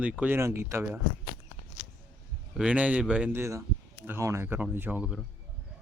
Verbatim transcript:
ਇੱਕੋ ਜਿਹਾ ਰੰਗ ਕੀਤਾ ਪਿਆ ਵੇਹਣੇ ਜੇ ਬਹਿ ਜਾਂਦੇ ਤਾਂ ਦਿਖਾਉਣੇ ਕਰਾਉਣੇ ਸ਼ੌਂਕ ਫਿਰ